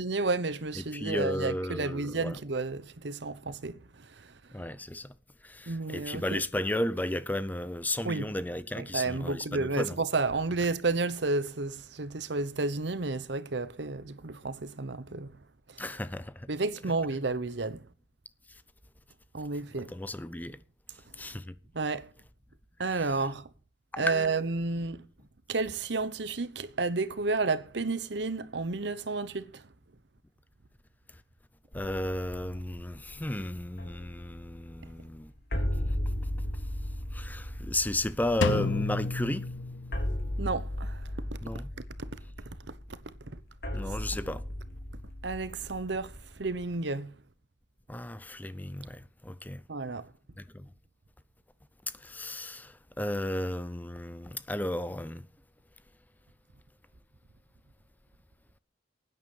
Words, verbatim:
Ouais, mais je me suis puis, dit, il euh, n'y a que la Louisiane voilà. qui doit fêter ça en français. Ouais, c'est ça. Mais, et puis bah, okay. l'espagnol, bah, il y a quand même cent oui. millions d'Américains qui sont euh, hispanophones. De... C'est pour ça, anglais, espagnol, ça, ça, j'étais sur les États-Unis, mais c'est vrai qu'après, du coup, le français, ça m'a un peu... Mais effectivement, oui, la Louisiane. En effet. On a tendance à l'oublier. Ouais. Alors, euh, quel scientifique a découvert la pénicilline en mille neuf cent vingt-huit? Euh... Hmm... C'est, c'est pas euh, Marie Curie? Non. Non. Non, je sais pas. Alexander Fleming. Ah, Fleming, ouais. Ok. Voilà. D'accord. Euh, alors...